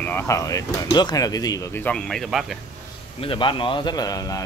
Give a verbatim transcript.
Nó hở ấy, nước hay là cái gì vào cái gioăng máy rửa bát kìa. Máy rửa bát nó rất là, là